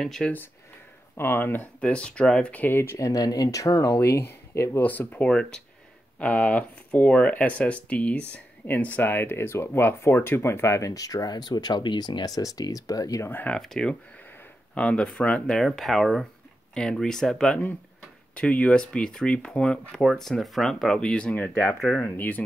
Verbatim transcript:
inches on this drive cage, and then internally it will support uh, four S S Ds inside as well. Well, four two point five inch drives, which I'll be using S S Ds, but you don't have to. On the front there, power and reset button. Two U S B three ports in the front, but I'll be using an adapter and using